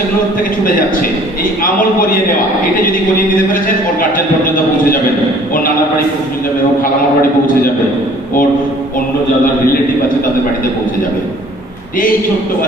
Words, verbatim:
থেকে ছুটে যাচ্ছে, এই আমল করিয়ে নেওয়া, এটা যদি করিয়ে নিতে পেরেছেন ওর গার্জেন পর্যন্ত পৌঁছে যাবেন, ওর নানার বাড়ি পৌঁছে যাবে, ওর খালামার বাড়ি পৌঁছে যাবে, ওর অন্য যারা রিলেটিভ আছে তাদের বাড়িতে পৌঁছে যাবে। এই ছোট্ট